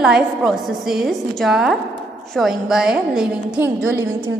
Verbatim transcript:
life processes which are showing by living thing, जो living thing